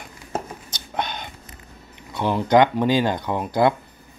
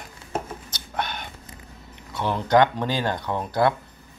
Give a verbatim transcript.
ของกับมื้อนี้น่ะของกับ